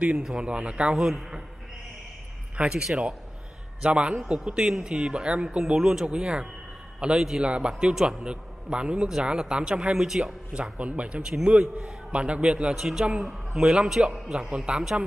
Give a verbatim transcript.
tin hoàn toàn là cao hơn hai chiếc xe đó. Giá bán của Putin thì bọn em công bố luôn cho quý khách hàng. Ở đây thì là bản tiêu chuẩn được bán với mức giá là tám trăm hai mươi triệu, giảm còn bảy trăm chín mươi. Bản đặc biệt là chín trăm mười lăm triệu, giảm còn tám trăm